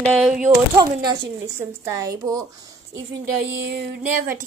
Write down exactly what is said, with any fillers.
though your determination is unstable, even though you never